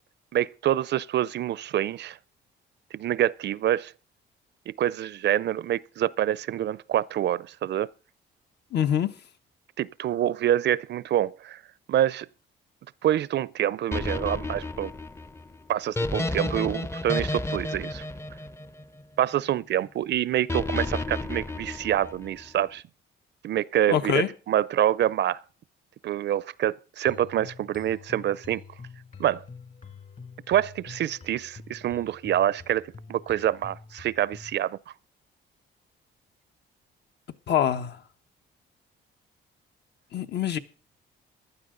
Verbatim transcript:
meio que todas as tuas emoções, tipo negativas e coisas do género, meio que desaparecem durante quatro horas, estás a ver? Uhum. Tipo, tu ouvias e é tipo, muito bom. Mas depois de um tempo, imagina lá mais para passa-se tipo, um tempo e o protagonista utiliza isso. Passa-se um tempo e meio que ele começa a ficar tipo, meio que viciado nisso, sabes? E meio que okay. vira tipo, uma droga má. Tipo, ele fica sempre a tomar esse comprimido, sempre assim. Mano, tu achas que tipo, se existisse isso no mundo real, acho que era tipo uma coisa má se ficar viciado? Pá. Mas